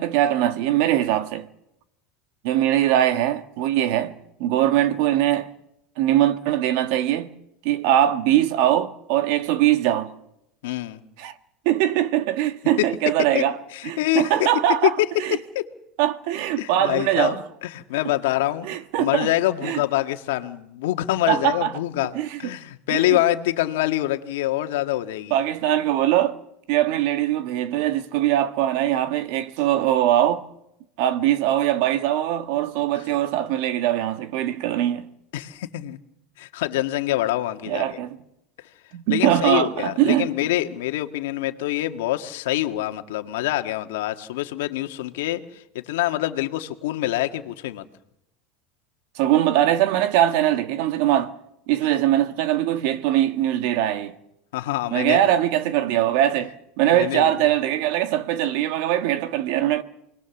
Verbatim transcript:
तो क्या करना चाहिए मेरे हिसाब से, जो मेरी राय है वो ये है, गवर्नमेंट को इन्हें निमंत्रण देना चाहिए कि आप बीस आओ और एक सौ बीस जाओ। कैसा रहेगा? पांच महीने जाओ। मैं बता रहा हूँ मर जाएगा भूखा पाकिस्तान, भूखा मर जाएगा भूखा। पहले ही वहां इतनी कंगाली हो रखी है और ज्यादा हो जाएगी। पाकिस्तान को बोलो कि अपनी लेडीज को भेज दो या जिसको भी आपको आना है यहाँ पे, एक सौ आओ, आप बीस आओ या बाईस आओ और सौ बच्चे और साथ में लेके जाओ यहाँ से, कोई दिक्कत नहीं है। जनसंख्या बढ़ाओ वहां की जाके। लेकिन सही हो गया, लेकिन मेरे मेरे ओपिनियन में तो ये बहुत सही हुआ, मतलब मजा आ गया। मतलब आज सुबह सुबह न्यूज सुन के इतना मतलब दिल को सुकून मिला है कि पूछो ही मत। सुकून बता रहे सर, मैंने चार चैनल देखे कम से कम आज, इस वजह से मैंने सोचा कभी कोई फेक तो नहीं न्यूज दे रहा है। हाँ, मैं यार अभी कैसे कर दिया होगा, ऐसे मैंने भाई चार चैनल देखे, क्या लगा सब पे चल रही है, मैं भाई फेक तो कर दिया उन्होंने।